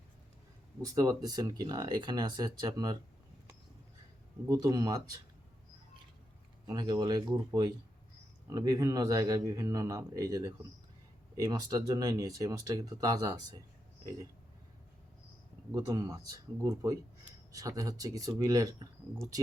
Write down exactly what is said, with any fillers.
বুঝতে পারতেছেন কি না? এখানে আছে হচ্ছে আপনার গুতুম মাছ, অনেকে বলে গুরপই, মানে বিভিন্ন জায়গায় বিভিন্ন নাম। এই যে দেখুন, এই মাছটার জন্যই নিয়েছি। এই মাছটা কিন্তু তাজা আছে। এই যে গুতুম মাছ, গুরপই, সাথে হচ্ছে কিছু বিলের গুচি